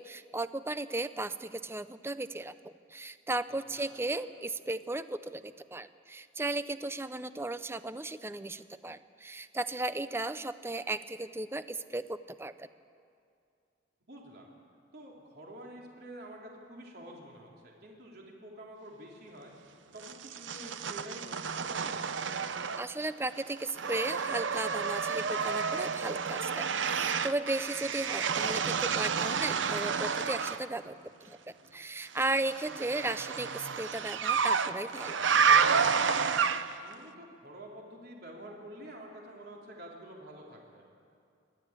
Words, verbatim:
অল্প পানিতে পাঁচ থেকে ছয় ঘন্টা ভিজিয়ে রাখুন। তারপর ছেঁকে স্প্রে করে বোতলে নিতে পারেন। চাইলে কিন্তু সামান্য তরল সাবানও সেখানে মিশাতে পারেন। তাছাড়া এটা সপ্তাহে এক থেকে দুইবার স্প্রে করতে পারবেন। বুঝলাম। তো ঘরোয়া স্প্রে আমার কাছে খুবই সহজ মনে হচ্ছে। কিন্তু যদি পোকামাকড় বেশি হয়, তখন কি শুধু ওই স্প্রেটাই যথেষ্ট হবে? আসলে প্রাকৃতিক স্প্রে হালকা বা মাঝারি পোকামাকড়ে ভালো কাজ দেয়। তবে বেশি যদি হয় তাহলে কিন্তু তার কারণে ঘরোয়া পদ্ধতি একসাথে ব্যবহার করতে হবে। আর এই ক্ষেত্রে রাসায়নিক স্প্রেটা ব্যবহার না করাই ভালো। মূলত ঘরোয়া পদ্ধতি ব্যবহার করলেই আমার কাছে মনে হচ্ছে গাছগুলো ভালো থাকবে।